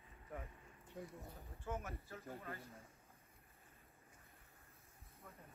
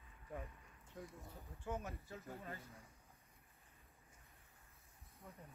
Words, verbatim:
자, 저희도 아, 조금만 절도문 하시면.